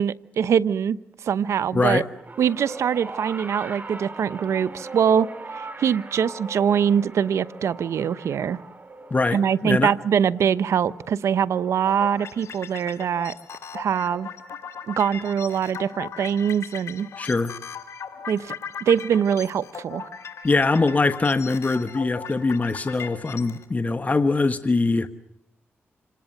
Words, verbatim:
hidden somehow. Right. But we've just started finding out like the different groups. Well, he just joined the V F W here. Right. And I think and that's I, been a big help because they have a lot of people there that have gone through a lot of different things, and sure, they've they've been really helpful. Yeah, I'm a lifetime member of the V F W myself. I'm, you know, I was the